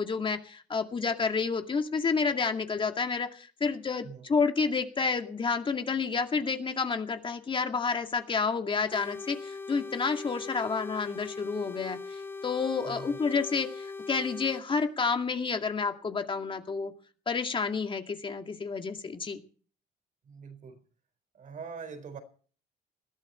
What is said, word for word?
जो मैं अ, पूजा कर रही होती हूँ, उसमें से मेरा ध्यान निकल जाता है। मेरा फिर ज हुँ। छोड़ के देखता है, ध्यान तो निकल ही गया, फिर देखने का मन करता है कि यार बाहर ऐसा क्या हो गया अचानक से, जो इतना शोर-शराबा ना अंदर शुरू हो गया है। तो अ, उस हुँ। वजह से कह लीजिए हर काम में ही अगर मैं आपको बताऊँ ना तो परेशानी है किसी न किसी वजह से। जी। बिल्कुल। हाँ, ये तो बात